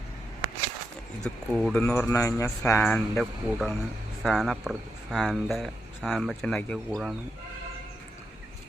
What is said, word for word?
ഇത് കൂടെന്ന് പറഞ്ഞു കഴിഞ്ഞാൽ ഫാനിൻ്റെ കൂടാണ്. ഫാൻ അപ്പുറത്ത് ഫാനിൻ്റെ സാധനം വെച്ചുണ്ടാക്കിയ കൂടാണ്.